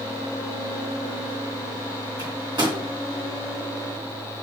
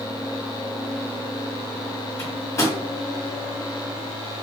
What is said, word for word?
(no speech)